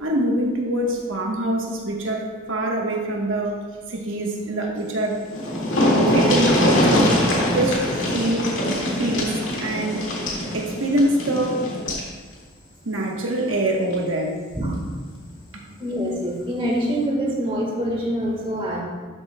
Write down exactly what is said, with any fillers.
are moving towards farmhouses which are far away from the cities, in the, which are just to peace and experience the natural air over there. Yes, yes. In addition to this, noise pollution also high.